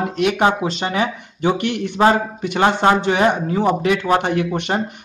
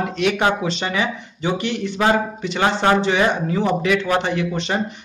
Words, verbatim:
ए का क्वेश्चन है, जो कि इस बार पिछला साल जो है न्यू अपडेट हुआ था ये क्वेश्चन।